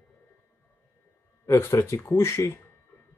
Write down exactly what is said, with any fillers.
экстра текущий.